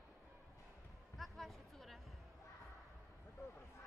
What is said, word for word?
Как ваши туры?